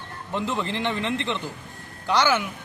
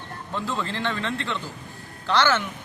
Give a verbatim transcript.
बंधू भगिनींना विनंती करतो, कारण